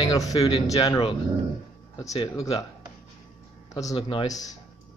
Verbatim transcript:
of food in general. That's it. Look at that. That doesn't look nice.